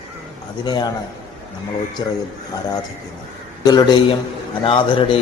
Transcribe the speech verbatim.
അതിനെയാണ് നമ്മൾ ഓച്ചിറയിൽ ആരാധിക്കുന്നത്. കുട്ടികളുടെയും അനാഥരുടെയും